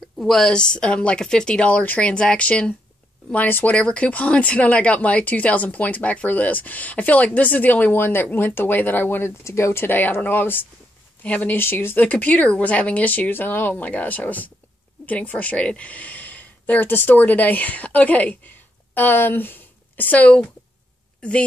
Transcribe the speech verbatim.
was um, like a fifty dollar transaction minus whatever coupons, and then I got my two thousand points back for this. I feel like this is the only one that went the way that I wanted to go today. I don't know. I was having issues. The computer was having issues, and oh my gosh, I was getting frustrated there at the store today. Okay. Um, so the